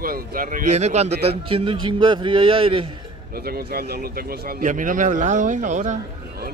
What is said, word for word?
Viene cuando está haciendo un chingo de frío y aire. No está gozando, no está gozando. Y a mí no me ha hablado, ¿eh? Ahora.